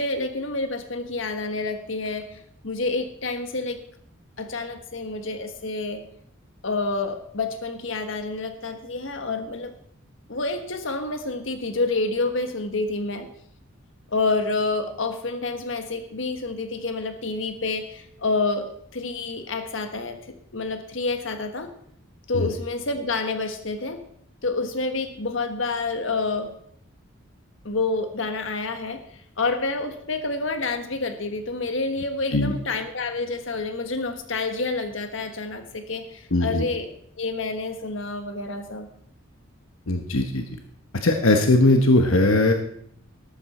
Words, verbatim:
Like you know मेरे बचपन की याद आने लगती है। मुझे एक टाइम से लाइक अचानक से मुझे ऐसे अ, बचपन की याद आने लगता थी है, और मतलब वो एक जो सॉन्ग मैं सुनती थी, जो रेडियो पे सुनती थी मैं, और ऑफ़न टाइम्स मैं ऐसे भी सुनती थी कि मतलब टीवी पे अ, थ्री एक्स आता है, थ मतलब थ्री एक्स आता था, तो हुँ। उसमें सिर्फ़ गाने बजते थे। तो उसमें भी बहुत बार अ, वो गाना आया है, और मैं उसपे कभी-कभार डांस भी करती थी। तो मेरे लिए वो एकदम हुँ। टाइम ट्रैवल जैसा हो जाए, मुझे नॉस्टैल्जिया लग जाता है अचानक से कि हुँ, अरे! हुँ। ये मैंने सुना वग़ैरह सब। जी, जी, जी। अच्छा, ऐसे में जो है